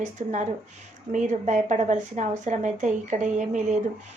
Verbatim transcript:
ఇస్తున్నారు. మీరు భయపడవలసిన అవసరం అయితే ఇక్కడ ఏమీ లేదు.